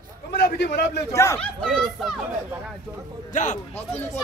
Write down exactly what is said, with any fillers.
Jab. Jab.